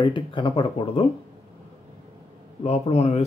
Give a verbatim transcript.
బయటికి కనపడకూడదు. లోపల మనం